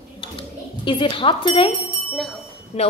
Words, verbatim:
Is it hot today? No. No.